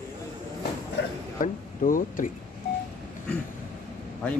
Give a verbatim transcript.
One, two, three.